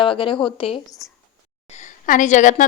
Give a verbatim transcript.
वगैरे होते आणि जगात ना